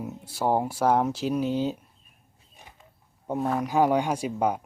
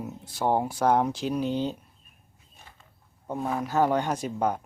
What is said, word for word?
สอง สามชิ้นนี้ประมาณห้าร้อยห้าสิบบาท